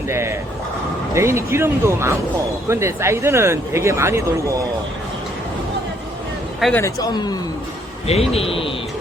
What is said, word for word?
근데 레인이 기름도 많고 근데 사이드는 되게 많이 돌고 하여간에 좀 레인이